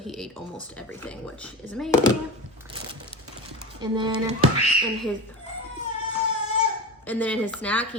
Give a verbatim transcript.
He ate almost everything, which is amazing. And then in his, and then in his snack, he